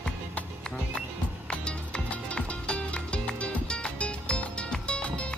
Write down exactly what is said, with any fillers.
(no speech)